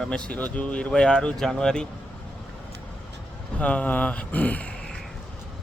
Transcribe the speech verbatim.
రమేష్ ఈరోజు ఇరవై ఆరు జనవరి